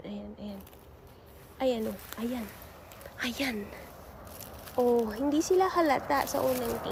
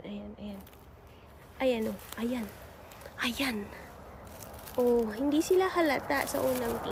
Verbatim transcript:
Ayan, ayan. Ayan o, ayan. Ayan. Oh, hindi sila halata sa unang tingin.